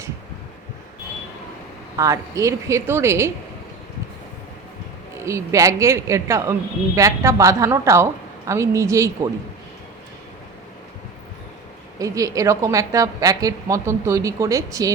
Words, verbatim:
আর এর ভেতরে এই ব্যাগের এটা ব্যাগটা বাঁধানোটাও আমি নিজেই করি। এই যে এরকম একটা প্যাকেট মতন তৈরি করে চেন